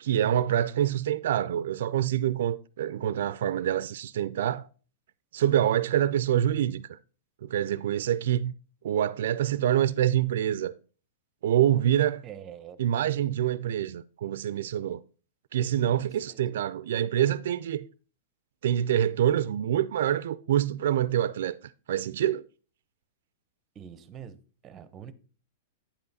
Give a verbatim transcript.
que é uma prática insustentável. Eu só consigo encont encontrar uma forma dela se sustentar sob a ótica da pessoa jurídica. O que eu quero dizer com isso é que o atleta se torna uma espécie de empresa, ou vira é... imagem de uma empresa, como você mencionou. Porque senão fica insustentável. E a empresa tem de, tem de ter retornos muito maior que o custo para manter o atleta. Faz sentido? Isso mesmo. É a única